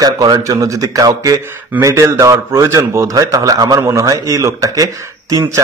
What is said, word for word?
চিৎকার করার জন্য যদি কাউকে মেডেল দেওয়ার প্রয়োজন বোধ হয় তাহলে আমার মনে হয় এই লোকটাকে তিন চার